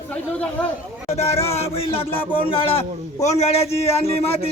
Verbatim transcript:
लागला पोन गाडा पोन गाड्याची आणली माती